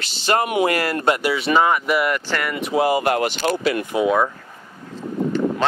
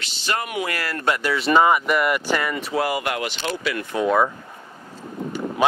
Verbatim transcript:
some wind, but there's not the ten, twelve I was hoping for.